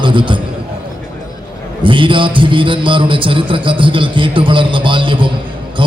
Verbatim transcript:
ഒരുത്തൻ. വീരാധിവീരന്മാരുടെ ചരിത്ര കഥകൾ കേട്ടു വളർന്ന ബാല്യവും